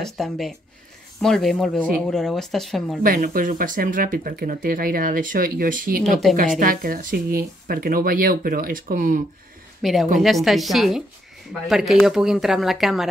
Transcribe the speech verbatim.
també. Molt bé, molt bé, sí. Aurora, ho estàs fent molt bé. Bé, doncs ho passem ràpid perquè no té gaire d'això. Jo així no, no puc estar, que sigui, perquè no ho veieu, però és com... Mireu, com ella complicat. Està així, vale, perquè ja. Jo pugui entrar amb la càmera